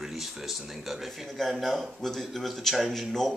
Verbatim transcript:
release first and then go back in. Again now with the with the change in norm.